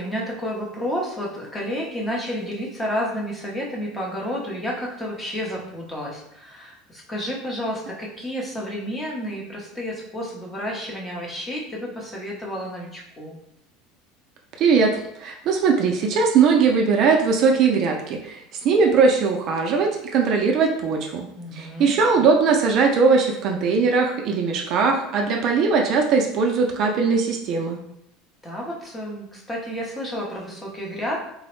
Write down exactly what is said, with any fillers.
У меня такой вопрос. Вот коллеги начали делиться разными советами по огороду, и я как-то вообще запуталась. Скажи, пожалуйста, какие современные и простые способы выращивания овощей ты бы посоветовала новичку? Привет! Ну смотри, сейчас многие выбирают высокие грядки. С ними проще ухаживать и контролировать почву. Мгм. Еще удобно сажать овощи в контейнерах или мешках, а для полива часто используют капельные системы. Да, вот, э, кстати, я слышала про высокие грядки.